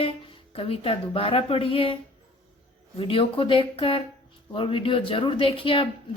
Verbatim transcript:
कविता दोबारा पढ़िए वीडियो को देखकर, और वीडियो जरूर देखिए आप।